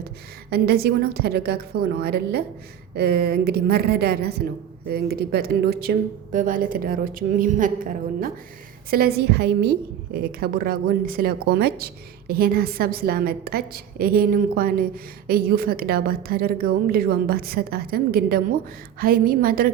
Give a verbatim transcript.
እንደዚህ ሆነው ተደጋግፈው ነው አይደለ? እንግዲህ መረዳዳት ነው እንግዲህ በጥንዶችም በባለትዳሮችም የሚመከረውና ስለዚህ ሀይሚ ከቡራ ጎን ስለቆመች ይሄን ሀሳብ ስላመጣች ይሄን እንኳን እዩ ፈቅዳ ባታደርገውም ልጇን ባትሰጣትም ግን ደግሞ ሀይሚ ማድረግ